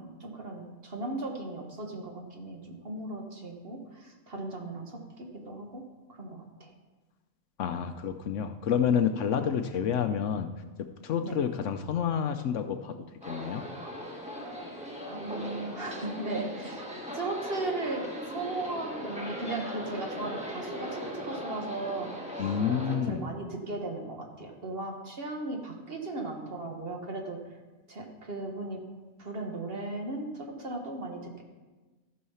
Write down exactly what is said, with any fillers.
좀 그런 전형적임이 없어진 것 같긴 해. 좀 허물어지고 다른 장르랑 섞이기도 하고 그런 것 같아. 아, 그렇군요. 그러면은 발라드를 제외하면 이제 트로트를 네. 가장 선호하신다고 봐도 되겠네요. 네, 트로트를 선호하는 그냥 그 제가 좋아하는 가수가 트로트가 좋아서 음. 트로트를 많이 듣게 되는 것 같아요. 음악 취향이 바뀌지는 않더라고요. 그래도 제, 그분이 부른 노래는 트로트라도 많이 듣게